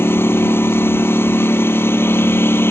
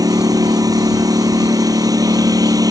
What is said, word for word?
(no speech)